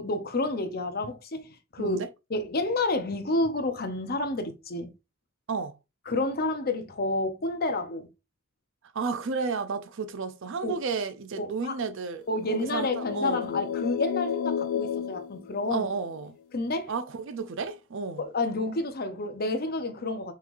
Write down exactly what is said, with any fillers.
너 그런 얘기 알아? 혹시 그 뭔데? 예 옛날에 미국으로 간 사람들 있지. 어. 그런 사람들이 더 꼰대라고. 아 그래. 아 나도 그거 들었어. 어. 한국에 이제 어 하 노인네들 어 거기 옛날에 살았다 간 사람 아니 어어어. 그 옛날 생각 갖고 있어서 약간 그런 어어어. 근데 아 거기도 그래? 어 어. 아니 여기도 잘 모르 내 생각엔 그런 것 같아.